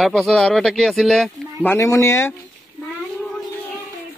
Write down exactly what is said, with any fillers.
তাৰ পাছত আৰু এটা কি আছিলে মানিমুনিয়ে